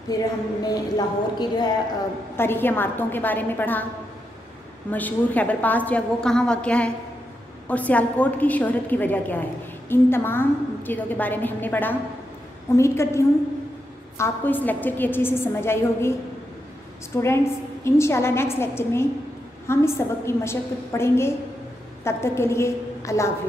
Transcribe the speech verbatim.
फिर हमने लाहौर की जो है तारीख़ी इमारतों के बारे में पढ़ा, मशहूर खैबर पास जो है वो कहाँ वाक़या है और सियालकोट की शोहरत की वजह क्या है। इन तमाम चीज़ों के बारे में हमने पढ़ा। उम्मीद करती हूँ आपको इस लेक्चर की अच्छी से समझ आई होगी। स्टूडेंट्स, इंशाल्लाह नेक्स्ट लेक्चर में हम इस सबक की मशक्क़त पढ़ेंगे। तब तक के लिए अल्लाह हाफ़िज़।